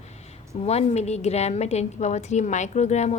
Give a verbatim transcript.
one milligram में ten की power three microgram